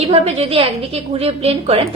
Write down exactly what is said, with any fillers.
এইভাবে যদি একদিকে ঘুরিয়ে ব্লেন্ড করেন